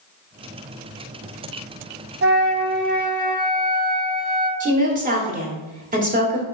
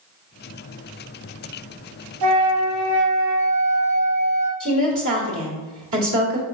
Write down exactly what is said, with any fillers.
She moved south again and spoke of